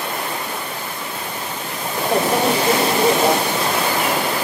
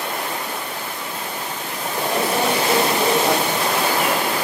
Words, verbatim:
(no speech)